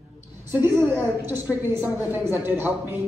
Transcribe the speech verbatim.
So these are uh, just quickly some of the things that did help me.